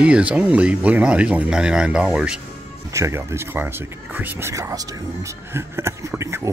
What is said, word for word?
He is only, believe it or not, he's only ninety-nine dollars. Check out these classic Christmas costumes. Pretty cool.